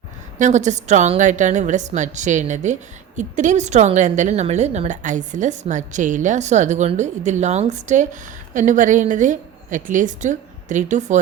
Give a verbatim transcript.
ഞാൻ കുറച്ച് സ്ട്രോങ് ആയിട്ടാണ് ഇവിടെ സ്മച്ച് ചെയ്യുന്നത്. ഇത്രയും സ്ട്രോങ് എന്തായാലും നമ്മൾ നമ്മുടെ ഐസിൽ സ്മച്ച് ചെയ്യില്ല. സോ അതുകൊണ്ട് ഇത് ലോങ് സ്റ്റേ എന്ന് പറയുന്നത് അറ്റ്ലീസ്റ്റ് ത്രീ ടു ഫോർ